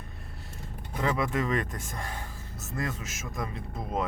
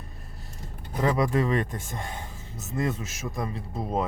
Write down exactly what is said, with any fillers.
Треба дивитися знизу, що там відбувається.